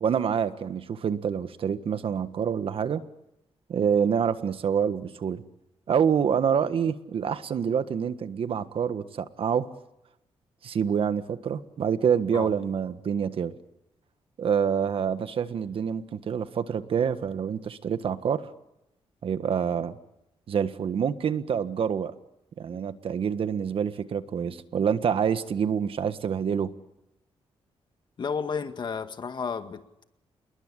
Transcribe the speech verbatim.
وانا معاك يعني. شوف انت لو اشتريت مثلا عقار ولا حاجة، آه، نعرف نسوق له بسهولة. او انا رأيي الاحسن دلوقتي ان انت تجيب عقار وتسقعه، تسيبه يعني فترة، بعد كده تبيعه اه. لما الدنيا تغلى. آه، انا شايف ان الدنيا ممكن تغلى الفترة الجاية، فلو انت اشتريت عقار هيبقى زي الفل. ممكن تأجره بقى، يعني انا التأجير ده بالنسبة لي فكرة كويسة. ولا انت عايز تجيبه مش عايز تبهدله؟ لا والله انت بصراحة